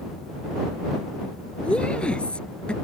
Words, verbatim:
Yes, a